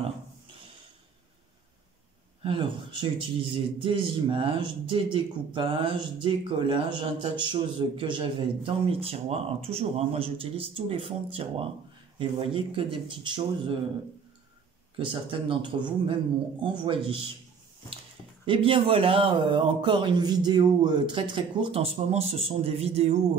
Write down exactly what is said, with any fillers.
Voilà. Alors, j'ai utilisé des images, des découpages, des collages, un tas de choses que j'avais dans mes tiroirs. Alors toujours, hein, moi j'utilise tous les fonds de tiroir. Et vous voyez que des petites choses euh, que certaines d'entre vous même m'ont envoyé. Et bien voilà, euh, encore une vidéo euh, très très courte. En ce moment, ce sont des vidéos